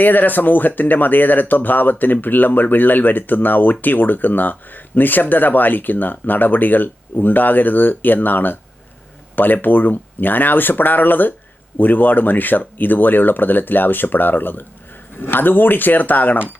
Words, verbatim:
മതേതര സമൂഹത്തിൻ്റെ മതേതരത്വ ഭാവത്തിന് പിള്ളം വിള്ളൽ വരുത്തുന്ന, ഒറ്റി കൊടുക്കുന്ന, നിശബ്ദത പാലിക്കുന്ന നടപടികൾ ഉണ്ടാകരുത് എന്നാണ് പലപ്പോഴും ഞാൻ ആവശ്യപ്പെടാറുള്ളത്. ഒരുപാട് മനുഷ്യർ ഇതുപോലെയുള്ള പ്രതലത്തിൽ ആവശ്യപ്പെടാറുള്ളത്. അതുകൂടി ചേർത്താകണം